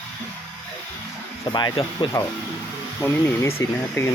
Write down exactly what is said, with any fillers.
สบายตัวผู้เฒ่าบ่มีหนี้มีสินนะครับตื่น